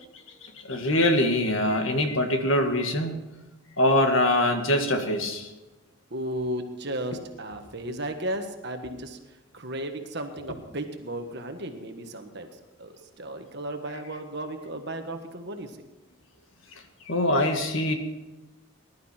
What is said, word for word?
Really, uh, any particular reason or uh, just a phase? Oh, just a phase, I guess. I've been just craving something a bit more grounded, maybe sometimes uh, historical or biographical. Biographical. What do you say? Oh, I see.